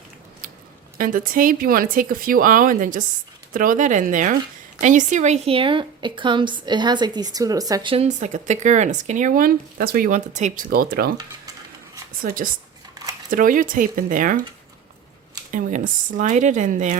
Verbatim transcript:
And the tape, you want to take a few out and then just throw that in there. And you see right here, it comes, it has like these two little sections, like a thicker and a skinnier one. That's where you want the tape to go through. So just throw your tape in there. And we're going to slide it in there.